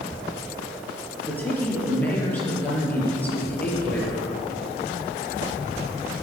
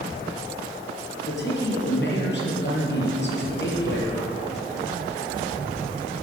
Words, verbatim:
The taking of the mayors of London